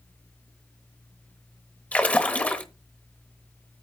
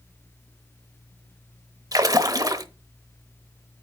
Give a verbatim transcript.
(no speech)